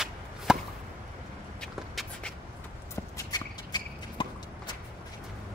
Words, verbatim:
(no speech)